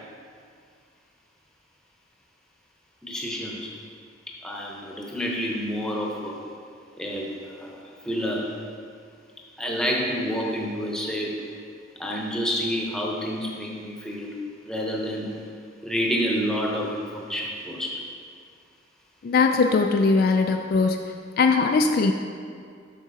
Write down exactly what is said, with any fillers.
decisions. I am definitely more of a, a filler. I like to walk into a safe and just see how things make me feel rather than reading a lot of information first. That's a totally valid approach. And honestly,